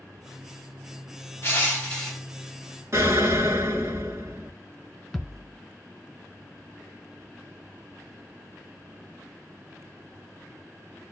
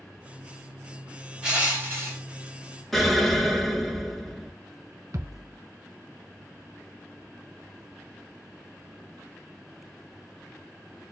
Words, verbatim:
(no speech)